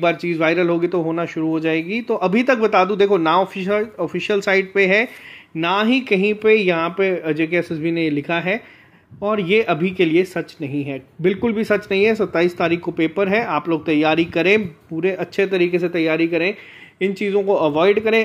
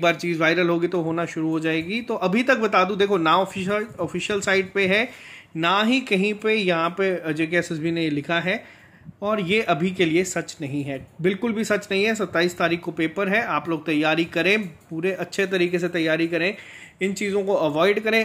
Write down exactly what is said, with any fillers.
बार चीज वायरल होगी तो होना शुरू हो जाएगी। तो अभी तक बता दूं, देखो ना ऑफिशियल ऑफिशियल साइट पे है, ना ही कहीं पे यहाँ पे जेके एसएसबी ने लिखा है, और ये अभी के लिए सच नहीं है, बिल्कुल भी सच नहीं है। सत्ताईस तारीख को पेपर है, आप लोग तैयारी करें, पूरे अच्छे तरीके से तैयारी करें, इन चीज़ों को अवॉइड करें।